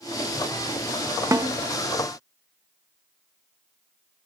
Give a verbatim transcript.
(no speech)